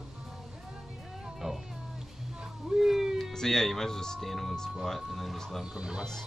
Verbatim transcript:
Oh. So yeah, you might as well just stand in one spot and then just let them come to us.